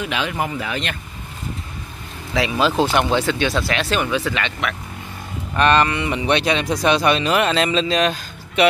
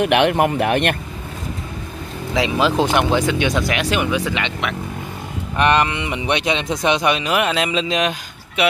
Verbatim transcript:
đỡ mong đợi nha. Đây mới khu xong vệ sinh chưa sạch sẽ, xíu mình vệ sinh lại các bạn. À, mình quay cho anh em sơ sơ thôi nữa. Anh em lên uh, kênh